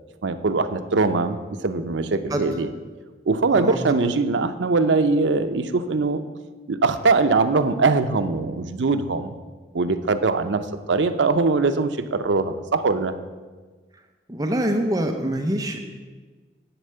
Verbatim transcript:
كيف ما يقولوا إحنا التروما بسبب المشاكل حلو، هذه، وفما حلو، برشا من جيلنا إحنا ولا ي يشوف إنه الأخطاء اللي عملوهم أهلهم وجدودهم واللي تربوا على نفس الطريقة هم ما لازمش يكرروها، صح والّا لأ؟ والله هو ماهيش